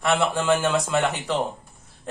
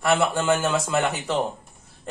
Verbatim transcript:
Hamak naman na mas malaki to.